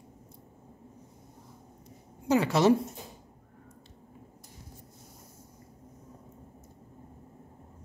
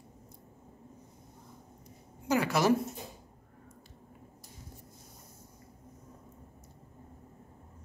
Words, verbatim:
Bırakalım.